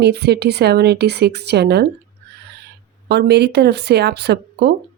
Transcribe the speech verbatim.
मीत सेठी seven eighty six channel और मेरी तरफ से आप सबको